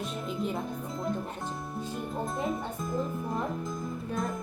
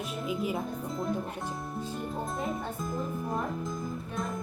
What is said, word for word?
এগিয়ে রাখতে পড়তে বসেছে।